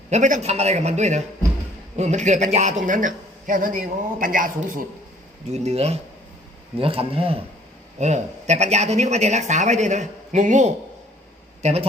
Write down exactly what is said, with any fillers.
แล้วไม่ต้องทำอะไรกับมันด้วยนะเออมันเกิดปัญญาตรงนั้นน่ะแค่นั้นเองโอ้ปัญญาสูงสุดอยู่เหนือเหนือขันธ์ห้าเออแต่ปัญญาตัวนี้ก็ไม่ได้รักษาไว้ด้วยนะงูงูแต่มัน